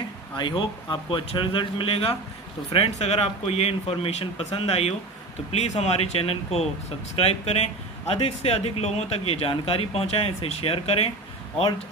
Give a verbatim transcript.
I hope आपको अच्छा result मिलेगा। तो फ्रेंड्स, अगर आपको ये इन्फॉर्मेशन पसंद आई हो तो प्लीज़ हमारे चैनल को सब्सक्राइब करें, अधिक से अधिक लोगों तक ये जानकारी पहुंचाएं, इसे शेयर करें और